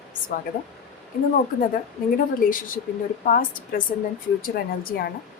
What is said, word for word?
സ്വാഗതം. ഇന്ന് നോക്കുന്നത് നിങ്ങളുടെ റിലേഷൻഷിപ്പിൻ്റെ ഒരു പാസ്റ്റ്, പ്രസൻറ്റ് ആൻഡ് ഫ്യൂച്ചർ എനർജിയാണ്.